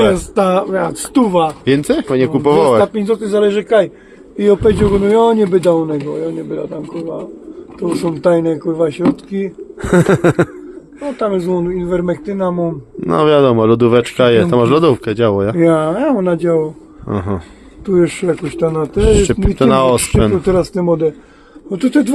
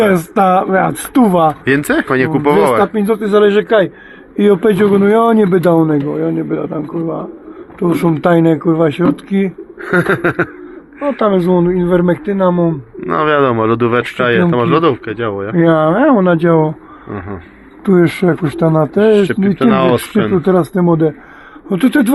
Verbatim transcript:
To jest ta, ja, stuwa. Więcej? Panie kupowałem. dwieście pięć złotych zależy kaj. I opowiedział go, no ja nie będę onego, ja nie będę tam kurwa. To są tajne kurwa środki. No tam jest on, inwermektyna mu. No wiadomo, lodóweczka jest, to masz lodówkę, działo, ja? Ja, ja ona działo. Aha. Tu jeszcze jakoś ta na te, tu teraz w tym modę. No to te